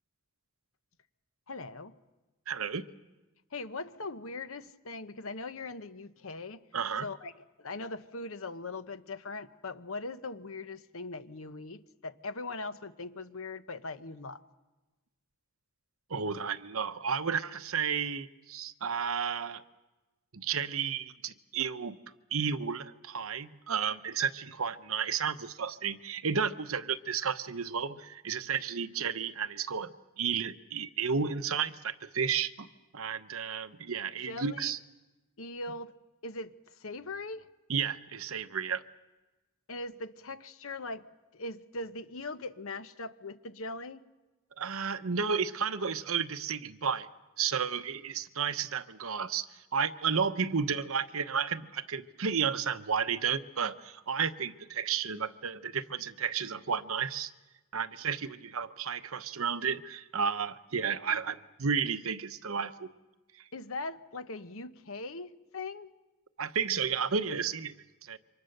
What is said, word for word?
Hello. Hello. Hey, what's the weirdest thing? Because I know you're in the U K, Uh-huh. so like I know the food is a little bit different, but what is the weirdest thing that you eat that everyone else would think was weird, but like you love? Oh, that I love. I would have to say uh jellied eel eel pie. Um, it's actually quite nice. It sounds disgusting. It does also look disgusting as well. It's essentially jelly and it's got eel e- eel inside, like the fish. And um, yeah, it Jelly looks eeled, is it savory? yeah, it's savory. Yeah. And is the texture like is does the eel get mashed up with the jelly? Uh, no, it's kind of got its own distinct bite, so it, it's nice in that regards. I A lot of people don't like it, and I can I can completely understand why they don't. But I think the texture, like the, the difference in textures, are quite nice, and especially when you have a pie crust around it. Uh, yeah, I, I really think it's delightful. Is that like a U K thing? I think so. Yeah, I've only ever seen it in the U K.